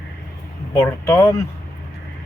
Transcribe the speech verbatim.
бортом